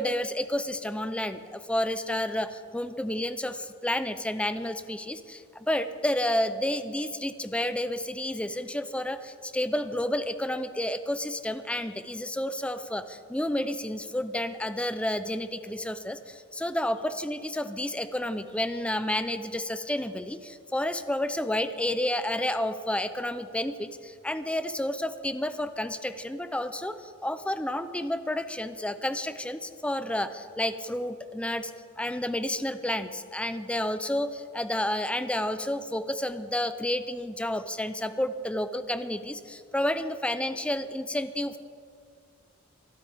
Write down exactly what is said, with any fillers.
diverse ecosystem on land. Forests are uh, home to millions of planets and animal species, but the, uh, they, these rich biodiversity is essential for a stable global economic uh, ecosystem and is a source of uh, new medicines, food, and other uh, genetic resources. So, the opportunities of these economic, when uh, managed sustainably, forest provides a wide area array of uh, economic benefits, and they are a source of timber for construction, but also offer non-timber productions uh, constructions for uh, like fruit, nuts, and the medicinal plants. And they also uh, the uh, and they also focus on the creating jobs and support the local communities, providing a financial incentive